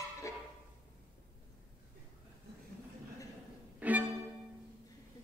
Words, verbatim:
(no speech)